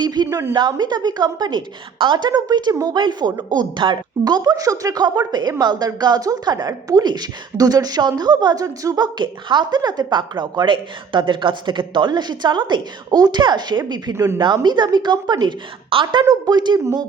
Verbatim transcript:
বিভিন্ন নামি দামি কোম্পানির আটানব্বইটি মোবাইল ফোন উদ্ধার। গোপন সূত্রে খবর পেয়ে মালদার গাজল থানার পুলিশ দুজন সন্দেহভাজন যুবককে হাতে নাতে পাকড়াও করে। তাদের কাছ থেকে তল্লাশি চালাতে উঠে আসে বিভিন্ন নামি দামি কোম্পানির আটানব্বইটি